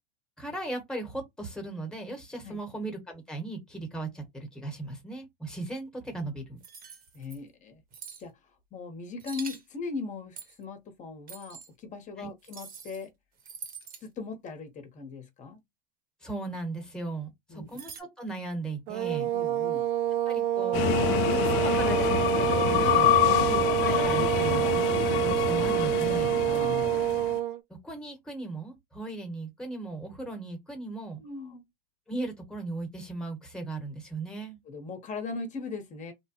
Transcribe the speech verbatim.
からやっぱりホッとするので、よし、じゃスはい。マホ見るかみたいに切り替わっちゃってる気がしますね。もう自然と手が伸びる。ええ。じゃ、もう身近に常にもうスマートフォンは置き場所はい。が決まって、ずっと持って歩いてる感じですか？そうなんですよ。うん。そこもちょっと悩んでいて、うんうん。やっぱりこう、外から出てきた時は、家に帰って歩いたりとかっていうのがどうしてもあるんですけれども、どこに行くにも、トイレに行くにも、お風呂に行くにも、うん。見えるところに置いてしまう癖があるんですよね。ほど、もう体の一部ですね。